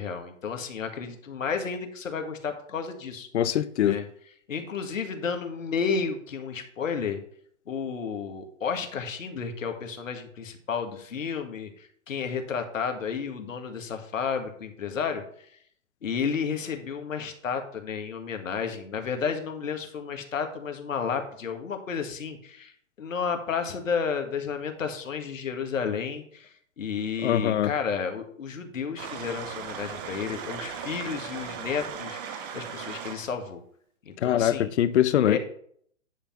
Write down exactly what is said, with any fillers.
real. Então, assim, eu acredito mais ainda que você vai gostar por causa disso. Com certeza. Né? Inclusive, dando meio que um spoiler, o Oscar Schindler, que é o personagem principal do filme, quem é retratado aí, o dono dessa fábrica, o empresário, ele recebeu uma estátua, né, em homenagem. Na verdade, não me lembro se foi uma estátua, mas uma lápide, alguma coisa assim, na Praça da, das Lamentações de Jerusalém. E, uhum. cara, os judeus fizeram essa homenagem para ele, os filhos e os netos das pessoas que ele salvou. Então, Caraca, assim, que impressionante. É,